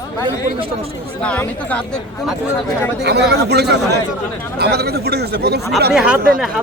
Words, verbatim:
আপনি হাত দেন।